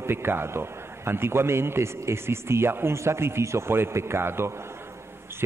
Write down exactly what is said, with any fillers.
pecado. Antiguamente existía un sacrificio por el pecado.